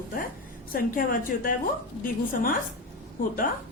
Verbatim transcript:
होता है, संख्यावाची होता है वो द्विगु समास होता